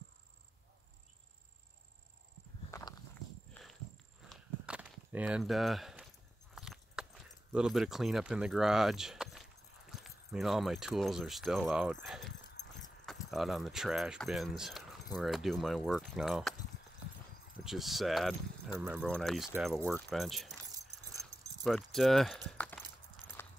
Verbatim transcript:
And uh, a little bit of cleanup in the garage. I mean, all my tools are still out, out on the trash bins where I do my work now, which is sad. I remember when I used to have a workbench. But uh,